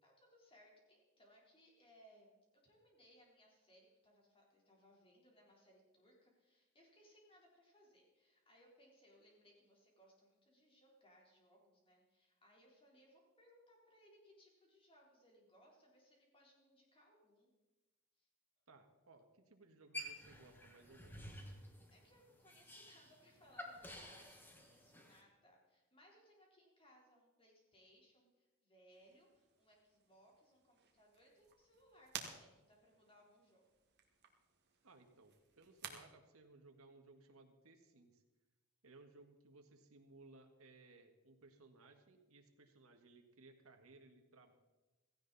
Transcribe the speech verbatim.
Tá tudo certo. Então, é que é, eu terminei a minha série que eu tava, fa- eu tava vendo, né? Uma série turca, e eu fiquei sem nada pra fazer. Aí eu pensei, eu lembrei que você gosta muito de jogar jogos, né? Aí eu falei, eu vou perguntar pra ele que tipo de jogos ele gosta, ver se ele pode me indicar algum. Tá, ó, que tipo de jogo você gosta, mais ou menos? É que eu não conheço nada, pra falar a verdade, eu não conheço nada. Mas eu tenho aqui em casa um PlayStation velho, um Xbox, um computador e tenho um celular também, que dá pra rodar algum jogo. Ah, então, pelo celular dá pra você jogar um jogo chamado The Sims. Ele é um jogo que você simula é, um personagem e esse personagem ele cria carreira, ele trabalha.